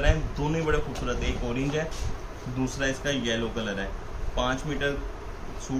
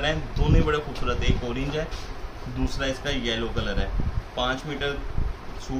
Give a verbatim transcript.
दोनों ही बड़े खूबसूरत है। एक ऑरेंज है, दूसरा इसका येलो कलर है। पाँच मीटर सूट